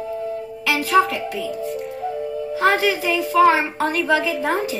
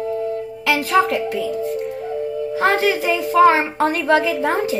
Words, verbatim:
and chocolate beans. How did they farm on the rugged mountains?